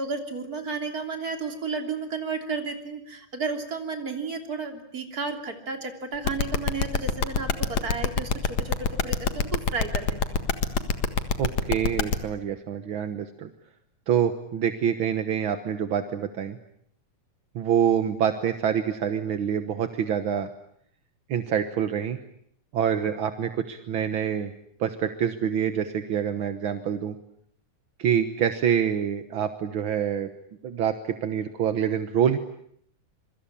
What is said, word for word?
तो अगर चूरमा खाने का मन है तो उसको लड्डू में कन्वर्ट कर देती हूँ। अगर उसका मन नहीं है, थोड़ा तीखा और खट्टा चटपटा खाने का मन है, तो जैसे मैंने आपको बताया कि उसको छोटे-छोटे टुकड़े करके उनको फ्राई कर देती हूँ। ओके, समझ गया, समझ गया, अंडरस्टूड। तो देखिए, कहीं न कहीं आपने जो बातें बताई, वो बातें सारी की सारी मेरे लिए बहुत ही ज़्यादा इंसाइटफुल रहीं और आपने कुछ नए-नए पर्सपेक्टिव्स भी दिए, जैसे कि अगर मैं एग्ज़ाम्पल दूँ कि कैसे आप जो है रात के पनीर को अगले दिन रोल